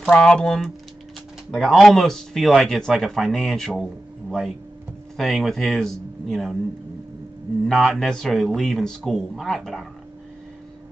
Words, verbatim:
problem. Like, I almost feel like it's like a financial, like, thing with his, you know, n not necessarily leaving school. I, but I don't know.